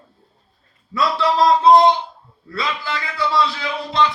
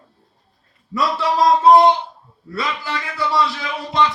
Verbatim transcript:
Non, t'en mango, l'autre là, t'en manger, on pas